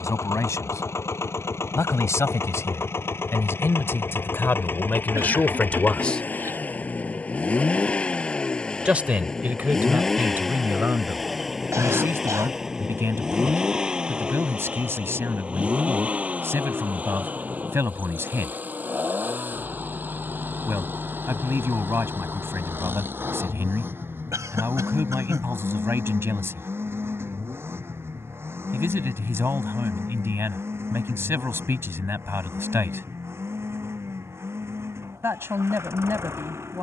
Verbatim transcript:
operations. Luckily Suffolk is here, and his enmity to the Cardinal will make him a sure friend to us. Just then, it occurred to Macbean to ring the alarm bell, and he seized the rope and began to pull, but the bell had scarcely sounded when the cord, severed from above, fell upon his head. "Well, I believe you are right, my good friend and brother," said Henry, "and I will curb my impulses of rage and jealousy." He visited his old home in Indiana, making several speeches in that part of the state. "That shall never, never be.